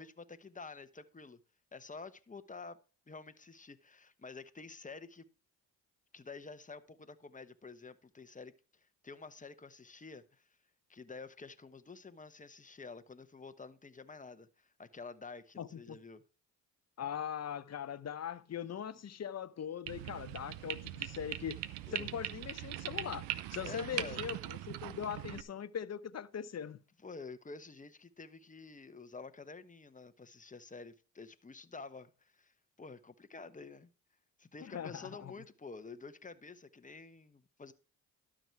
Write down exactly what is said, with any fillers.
Tipo, até que dá, né? Tranquilo. É só, tipo, botar realmente assistir. Mas é que tem série que, que daí já sai um pouco da comédia, por exemplo. Tem série. que- Tem uma série que eu assistia, que daí eu fiquei acho que umas duas semanas sem assistir ela. Quando eu fui voltar, não entendia mais nada. Aquela Dark, não sei se você já viu. Ah, cara, Dark, eu não assisti ela toda. E, cara, Dark é o tipo de série que você não pode nem mexer no celular. Se você É, mexeu, cara. você perdeu a atenção e perdeu o que tá acontecendo. Pô, eu conheço gente que teve que usar uma caderninho, né, pra assistir a série. É tipo, isso dava. Pô, é complicado aí, né? Você tem que ficar pensando muito, pô. Dor de cabeça, é que nem fazer